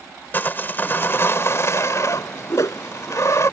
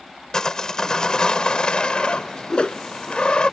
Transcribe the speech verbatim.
(no speech)